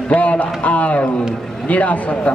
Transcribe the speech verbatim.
Ball out. Nirasata.